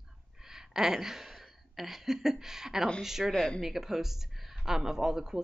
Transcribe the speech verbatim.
And and I'll be sure to make a post um, of all the cool